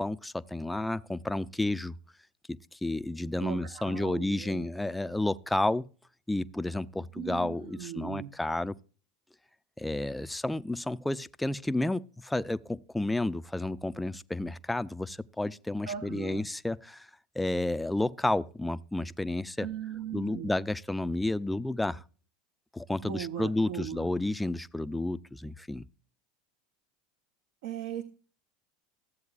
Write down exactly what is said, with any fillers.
pão que só tem lá, comprar um queijo que que de denominação de Local. origem, eh eh, local e, por exemplo, Portugal, isso não é Hum. caro. Eh, são são coisas pequenas que mesmo fa eh, co comendo, fazendo compra em supermercado, você pode ter uma Aham. experiência, eh, local, uma uma experiência do lu Hum. da gastronomia do lugar, por conta dos Boa, produtos, da boa. origem dos produtos, enfim. É